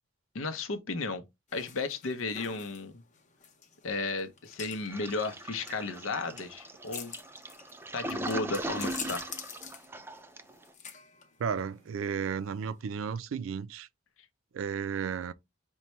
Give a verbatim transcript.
Na sua opinião, as bets deveriam é, serem melhor fiscalizadas ou tá de boa da forma que tá? Cara, é, na minha opinião é o seguinte: é,